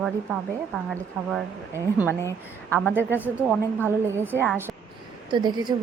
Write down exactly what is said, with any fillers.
খাবারই পাবে, বাঙালি খাবার মানে আমাদের কাছে তো অনেক ভালো লেগেছে। আশা তো দেখেছো